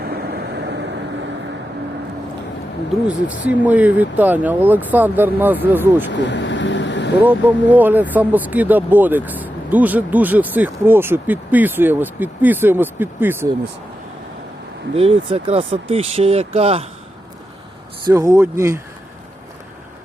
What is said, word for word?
Друзі, всі мої вітання. Олександр на зв'язочку. Робимо огляд самоскида Бодекс. Дуже-дуже всіх прошу, підписуємось, підписуємось, підписуємось. Дивіться, красотища яка сьогодні.